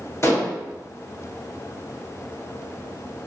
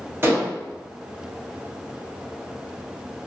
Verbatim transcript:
(no speech)